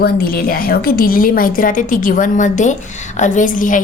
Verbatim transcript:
Given दिलेले आहे. Okay, दिलेली माहिती राहते ती गिवन मध्ये ऑलवेज लिहायची.